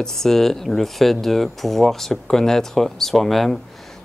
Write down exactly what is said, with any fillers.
C'est le fait de pouvoir se connaître soi-même,